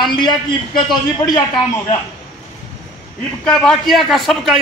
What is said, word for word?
मान लिया कि ईबके तो जी बढ़िया काम हो गया। ईबका बाकी का सबका